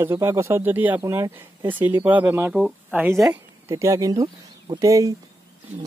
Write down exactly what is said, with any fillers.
এজোপা গছত যদি আপোনাৰ এই চিলি পৰা বেমাৰটো আহি যায় তেতিয়া কিন্তু গোটেই